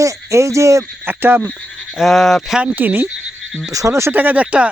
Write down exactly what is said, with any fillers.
এই যে একটা ফ্যান কিনি ষোলোশো টাকা দিয়ে একটা